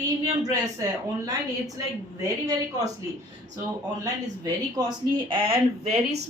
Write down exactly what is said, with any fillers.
Premium dress है. Online it's like very very costly. So online is very costly and very